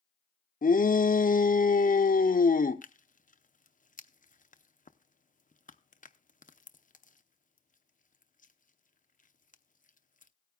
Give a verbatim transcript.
Ooh.